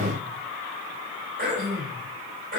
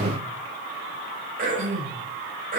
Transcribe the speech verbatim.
(no speech)